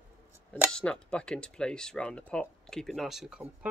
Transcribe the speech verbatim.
and snap back into place around the pot. Keep it nice and compact.